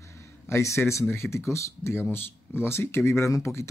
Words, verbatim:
Hay seres energéticos, digámoslo así, que vibran un poquito